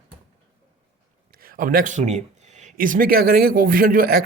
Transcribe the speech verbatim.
अब नेक्स्ट सुनिए, इसमें क्या करेंगे, कोफिशिएंट जो x